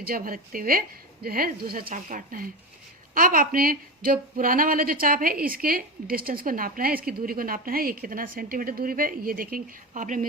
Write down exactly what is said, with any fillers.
Pizza भरते हुए जो है दूसरा चाप काटना है। अब आपने जो पुराना वाला जो चाप है इसके डिस्टेंस को नापना है, इसकी दूरी को नापना है। ये कितना सेंटीमीटर दूरी पे ये देखेंगे आपने